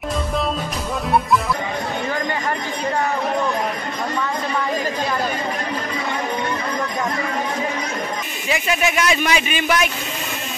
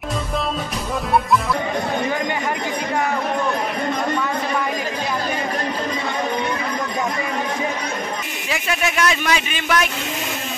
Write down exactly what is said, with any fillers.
River में हर किसी का वो मान से मार लेते आते हैं, हम लोग जाते हैं नीचे। देख सकते हैं गाइस माय ड्रीम बाइक।